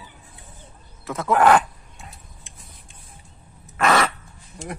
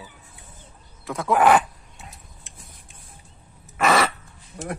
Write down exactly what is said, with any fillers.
Tuh takut. Ah. Ah.